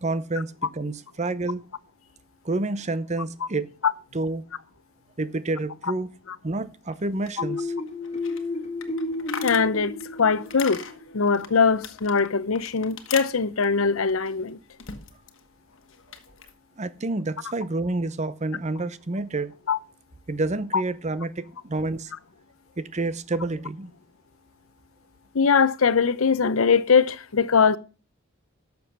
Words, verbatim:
confidence becomes fragile. Grooming strengthens it through repeated proof, not affirmations. And it's quite proof. No applause, no recognition, just internal alignment. I think that's why grooming is often underestimated. It doesn't create dramatic moments, it creates stability. Yeah, stability is underrated because